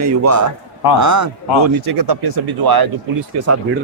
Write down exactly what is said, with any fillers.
युवा हाँ, हाँ, हाँ, जो नीचे के तबके से भी जो आया, जो पुलिस के साथ भीड़